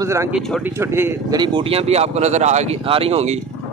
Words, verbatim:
रंग की छोटी छोटी जड़ी बूटियाँ भी आपको नज़र आ आ रही होंगी।